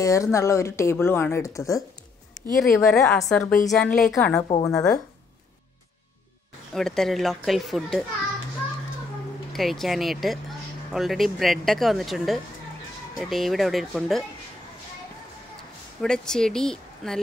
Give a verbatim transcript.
ചേർന്നുള്ള ഒരു ടേബിളുമാണ് എടുത്തത്. ഈ റിവർ അസർബൈജാനിലേക്കാണ് പോകുന്നത്. ഇവിടുത്തെ ഒരു ലോക്കൽ ഫുഡ് കഴിക്കാനായിട്ട് ഓൾറെഡി ബ്രെഡൊക്കെ വന്നിട്ടുണ്ട്. ഡേവിഡ് അവിടെ ഇരിപ്പുണ്ട്. ഇവിടെ ചെടി നല്ല